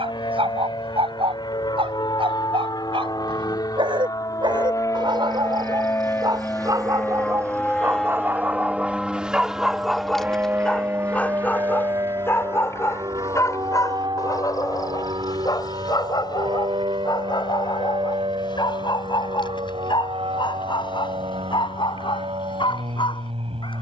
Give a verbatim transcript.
(no speech)